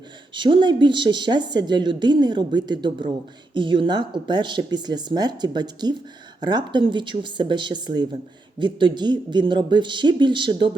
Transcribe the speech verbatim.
Що найбільше щастя для людини робити добро, і юнак уперше після смерті батьків раптом відчув себе щасливим. Відтоді він робив ще більше добрих